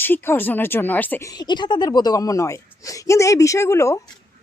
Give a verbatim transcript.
শিক্ষা অর্জনের জন্য আসছে, এটা তাদের বোধগম্য নয়। কিন্তু এই বিষয়গুলো